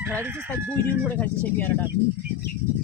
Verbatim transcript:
ধরা দিচ্ছে, তাই দুই দিন ধরে খাইছে সেই পেয়ারাটা।